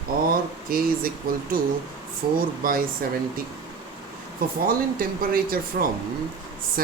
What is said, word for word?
or K is equal to four by seventy. For fall in temperature from